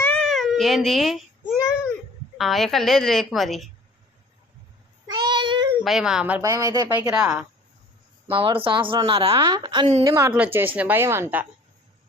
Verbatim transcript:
ఏంది ఎక్కడ లేదు లేకు మరి భయమా మరి భయం అయితే పైకి రా మా వాడు సంవత్సరం ఉన్నారా అన్ని మాటలు వచ్చేసినాయి భయం అంట